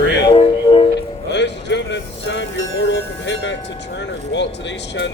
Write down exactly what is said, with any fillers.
Ladies and gentlemen, at this time, you're more welcome to head back to Turner's Walk to the East Chattanooga.